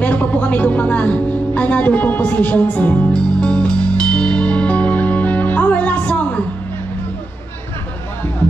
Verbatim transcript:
Meron pa po kami itong mga another compositions. Eh. Our last song.